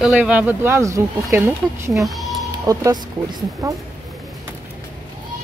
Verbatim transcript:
eu levava do azul, porque nunca tinha outras cores. Então